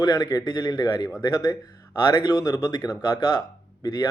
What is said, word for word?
അതുപോലെയാണ് K T ജലീലിൻ്റെ കാര്യം. അദ്ദേഹത്തെ ആരെങ്കിലും നിർബന്ധിക്കണം, കാക്ക ബിരിയാണി